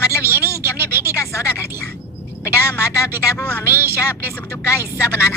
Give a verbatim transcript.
मतलब ये नहीं कि हमने बेटी का सौदा कर दिया। बेटा, माता पिता को हमेशा अपने सुख दुख का हिस्सा बनाना।